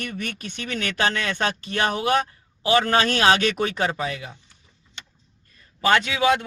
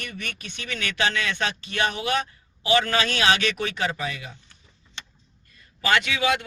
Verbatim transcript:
भी किसी भी नेता ने ऐसा किया होगा और ना ही आगे कोई कर पाएगा। पांचवी बात